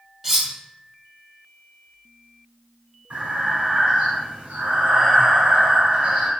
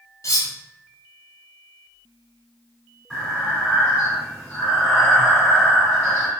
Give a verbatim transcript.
(no speech)